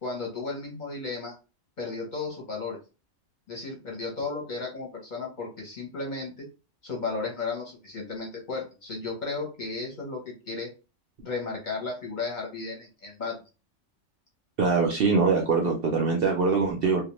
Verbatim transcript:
cuando tuvo el mismo dilema, perdió todos sus valores. Es decir, perdió todo lo que era como persona porque simplemente sus valores no eran lo suficientemente fuertes. Entonces yo creo que eso es lo que quiere remarcar la figura de Harvey Dent en Batman. Claro, sí, no, de acuerdo, totalmente de acuerdo contigo.